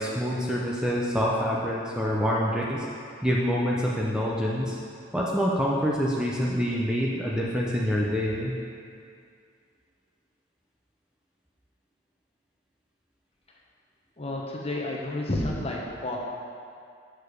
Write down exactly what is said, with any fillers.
Smooth surfaces, soft fabrics, or warm drinks give moments of indulgence. What small comforts has recently made a difference in your day? Well, today I noticed sunlight walk